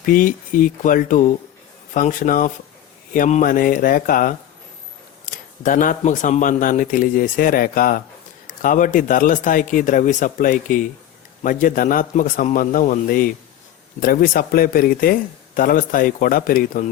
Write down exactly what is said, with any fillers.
P equal to function of M అనే రేఖ ధనాత్మక సంబంధాన్ని తెలియజేసే రేఖ. కాబట్టి ధరల స్థాయికి ద్రవ్య సప్లైకి మధ్య ధనాత్మక సంబంధం ఉంది. ద్రవ్య సప్లై పెరిగితే ధరల స్థాయి కూడా పెరుగుతుంది.